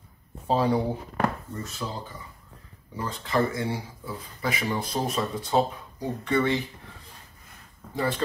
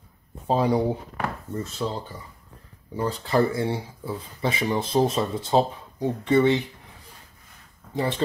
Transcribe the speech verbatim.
final moussaka. A nice coating of bechamel sauce over the top, all gooey. Now it's going